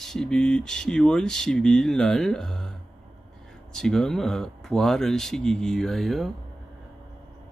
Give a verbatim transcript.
시월 십이일 날 어, 지금 어, 부활을 시키기 위하여